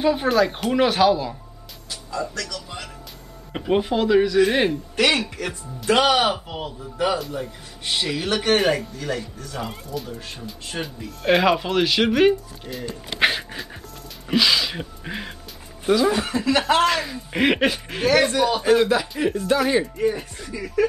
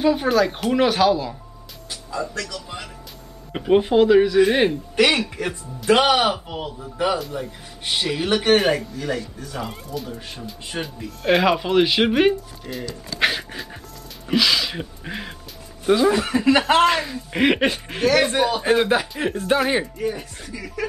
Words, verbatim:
for like who knows how long. I'll think about it. What folder is it in? Think it's the folder. The like shit. You look at it like you like this is how folder should should be. Uh, how folder should be? Yeah. This one? Nine. It's, it's, it, it's, down, it's down here. Yes.